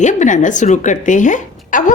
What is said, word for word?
ये बनाना शुरू करते हैं। अब